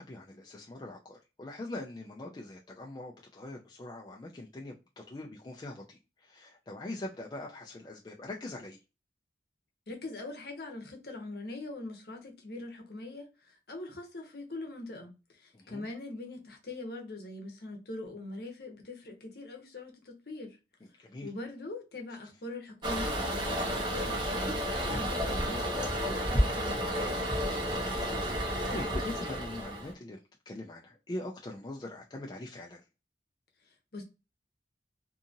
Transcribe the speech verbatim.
عن الاستثمار العقاري، ولاحظنا إن مناطق زي التجمع بتتغير بسرعة وأماكن تانية التطوير بيكون فيها بطيء. لو عايز أبدأ بقى أبحث في الأسباب أركز على إيه؟ ركز أول حاجة على الخطة العمرانية والمشروعات الكبيرة الحكومية أو الخاصة في كل منطقة. مهم. كمان البنية التحتية برضو زي مثلا الطرق والمرافق بتفرق كتير أوي في سرعة التطوير. جميل. وبرضو تابع أخبار الحكومة في الإعلانات والتسويق عشان تتأكد من التطورات الجديدة. طيب بالنسبة للمعلومات اللي بتتكلم عنها إيه أكتر مصدر أعتمد عليه فعلا؟ بص